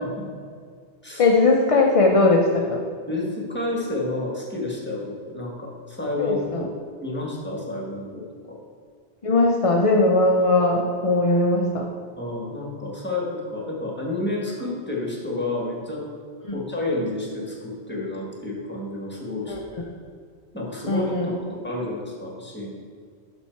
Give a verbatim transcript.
え、呪術改正どうでしたか？呪術改正は好きでしたよ。なんか、最後の方、そうでした。見ました最後の方とか。見ました。全部漫画も読みました。ああ、なんか最後とか、やっぱアニメ作ってる人がめっちゃこうチャレンジして作ってるなっていう感じがすごいして、なんかすうんごいとうんことかあるじゃないですか、シーン。